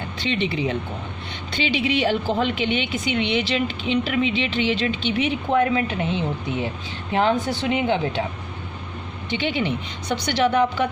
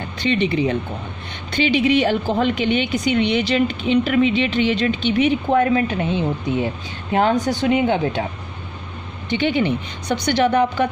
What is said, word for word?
Three degree alcohol. Three degree alcohol के लिए किसी रिएजेंट, इंटरमीडिएट रिएजेंट की भी रिक्वायरमेंट नहीं होती है। ध्यान से सुनिएगा बेटा, ठीक है कि नहीं। सबसे ज़्यादा आपका